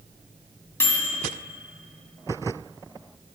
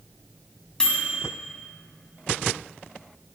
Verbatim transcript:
(no speech)